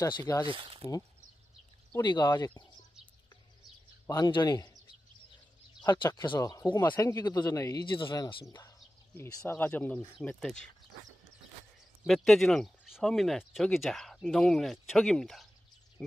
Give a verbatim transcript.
자식이 아직 응? 뿌리가 아직 완전히 활짝해서 고구마 생기기도 전에 이 짓을 해놨습니다. 이 싸가지 없는 멧돼지. 멧돼지는 서민의 적이자 농민의 적입니다.